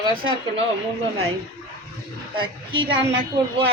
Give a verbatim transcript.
ভালোবাসার কোনো মূল্য নাই। তা কি রান্না করবো